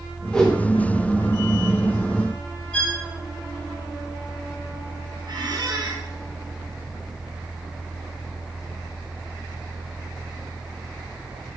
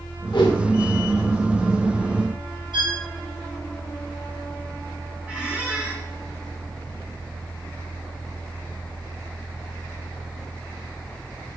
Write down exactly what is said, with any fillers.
(no speech)